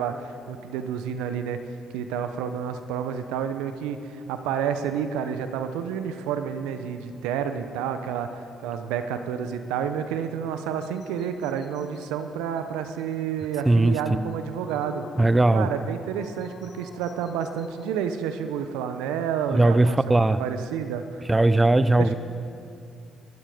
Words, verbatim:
deduzindo ali, né, que ele estava fraudando as provas e tal, ele meio que aparece ali, cara, ele já estava todo de uniforme ali, né, de, de terno e tal, aquela, aquelas becas todas e tal, e meio que ele entra numa sala sem querer, cara, de uma audição pra, pra ser afiliado como advogado. Legal. Cara, é bem interessante porque se trata bastante de lei. Você já chegou a falar nela? Já ouvi falar. Parecida? Já, já, já ouvi.